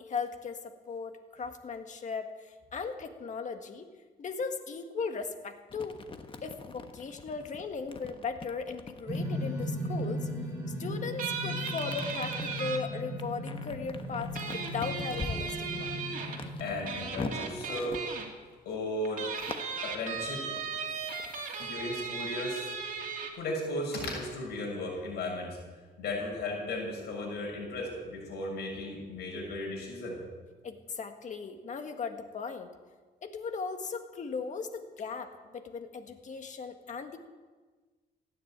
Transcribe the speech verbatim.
healthcare support, craftsmanship, and technology deserves equal respect too. If vocational training were better integrated into schools, students could follow practical, rewarding career paths without having any stigma. And also, or apprenticeship during school years could expose students to real work environments that would help them discover their interest before making major career decisions. Exactly. Now you got the point. It would also close the gap between education and the